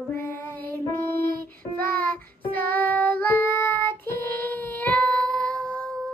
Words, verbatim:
Re, mi, fa, sol, la, ti.